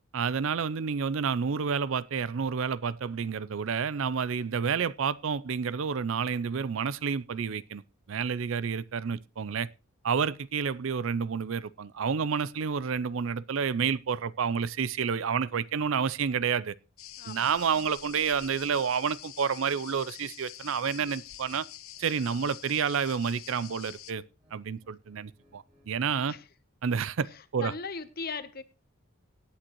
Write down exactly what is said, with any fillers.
அதனால வந்து நீங்க வந்து நான் நூறு வேல பார்த்தேன், இருநூறு வேல பார்த்தேன் அப்படிங்கிறத விட, நாம அது இந்த வேலைய பார்த்தோம் அப்படிங்கிறத ஒரு நான்கு, ஐந்து பேர் மனசுலயும் பதிய வைக்கணும். மேலதிகாரி இருக்காருன்னு வச்சுக்கோங்களேன், அவருக்கு கீழ எப்படியும் ஒரு இரண்டு, மூன்று பேர் இருப்பாங்க. அவங்க மனசுலயும் ஒரு இரண்டு, மூன்று இடத்துல மெயில் போடுறப்ப அவங்கள சிசில அவனுக்கு வைக்கணும்னு அவசியம் கிடையாது. ஆமா. நாம அவங்கள கொண்டு போய் அந்த இதுல அவனுக்கும் போற மாரி உள்ள ஒரு சிசி வச்சோம்னா, அவன் என்ன நெனச்சுப்பான்னா, சரி நம்மள பெரிய ஆளா இவன் மதிக்கிறான் போல இருக்கு அப்படின்னு சொல்லிட்டு நெனச்சுக்குவான். ஏன்னா, அந்த ஒரு நல்ல யுக்தியா இருக்கு.